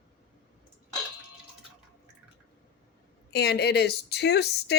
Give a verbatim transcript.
And it is two sticks.